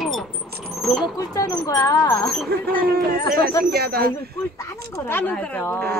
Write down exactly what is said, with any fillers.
너가 꿀 따는 거야. 꿀 따는 거야. 제가 신기하다. 아, 이걸 꿀 따는 거라고 따는 하죠.